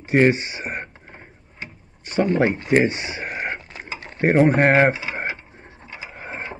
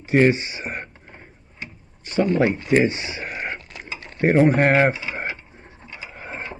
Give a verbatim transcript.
this, something like this. They don't have